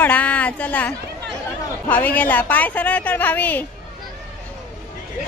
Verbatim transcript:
हा चला भावी गेला पाय सरळ कर भावी